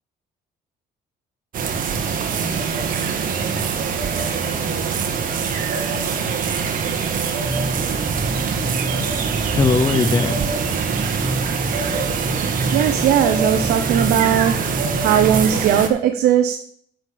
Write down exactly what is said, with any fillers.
Hello, are you there? Yes, yes. I was talking about how one Zelda exists.